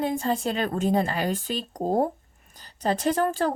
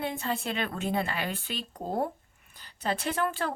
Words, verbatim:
사실을 우리는 알 수 있고, 자, 최종적으로